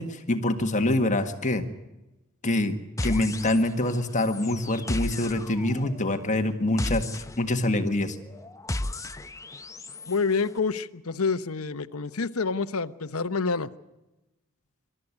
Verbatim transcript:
y por tu salud y verás que, que, que mentalmente vas a estar muy fuerte, muy seguro de ti mismo y te va a traer muchas, muchas alegrías. Muy bien, coach. Entonces, eh, me convenciste. Vamos a empezar mañana.